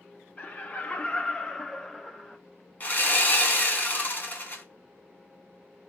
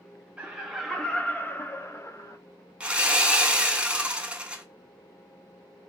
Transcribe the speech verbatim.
(no speech)